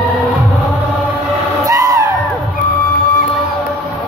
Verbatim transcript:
(no speech)